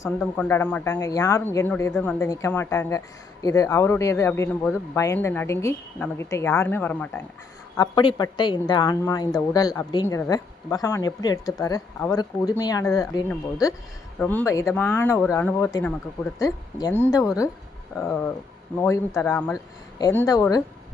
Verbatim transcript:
சொந்தம் கொண்டாட மாட்டாங்க, யாரும் என்னுடையதும் வந்து நிற்க மாட்டாங்க, இது அவருடையது அப்படின்னும் போது பயந்து நடுங்கி நம்மக்கிட்ட யாருமே வரமாட்டாங்க. அப்படிப்பட்ட இந்த ஆன்மா, இந்த உடல் அப்படிங்கிறத பகவான் எப்படி எடுத்துப்பார், அவருக்கு உரிமையானது அப்படின்னும் போது ரொம்ப இதமான ஒரு அனுபவத்தை நமக்கு கொடுத்து எந்த ஒரு நோயும் தராமல், எந்த ஒரு